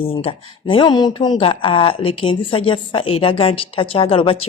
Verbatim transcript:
naye omuntu nga aleka enzisa gyassa eraga nti takyagala oba